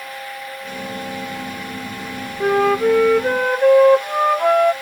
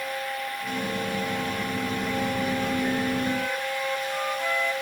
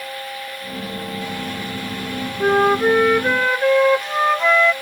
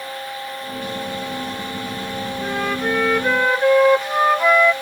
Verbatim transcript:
(no speech)